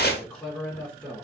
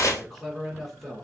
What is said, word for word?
They're clever enough film.